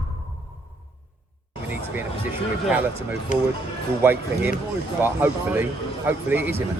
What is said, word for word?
We need to be in a position with Calla to move forward. We'll wait for him, but hopefully, hopefully it is him.